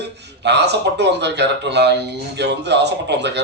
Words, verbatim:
நான் ஆசைப்பட்டு வந்த கேரக்டர், நான் இங்கே வந்து ஆசைப்பட்டு வந்த கேரக்டர்